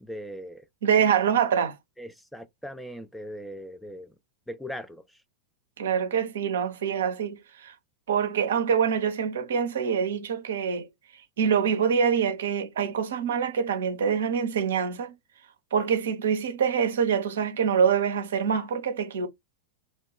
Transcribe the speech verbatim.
de... De dejarlos atrás. Exactamente, de, de, de curarlos. Claro que sí, no, sí es así. Porque, aunque bueno, yo siempre pienso y he dicho que, y lo vivo día a día, que hay cosas malas que también te dejan enseñanza, porque si tú hiciste eso, ya tú sabes que no lo debes hacer más porque te equivocaste.